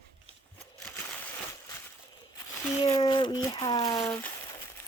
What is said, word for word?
Here we have